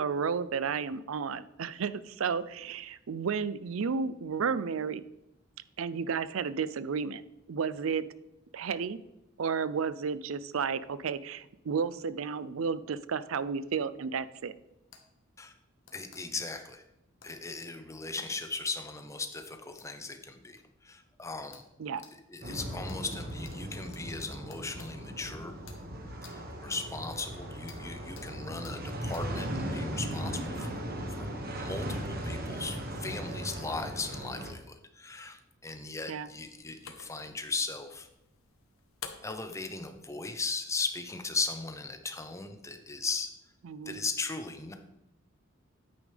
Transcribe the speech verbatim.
a road that I am on. So when you were married and you guys had a disagreement, was it petty or was it just like, okay, we'll sit down, we'll discuss how we feel and that's it? Exactly. It, it, relationships are some of the most difficult things they can be. Um, yeah. It, it's almost, you can be as emotionally mature, responsible. You, you, you can run a department and be responsible for, for multiple people's families, lives, and livelihood. And yet yeah. you, you, you find yourself elevating a voice, speaking to someone in a tone that is, mm-hmm. that is truly not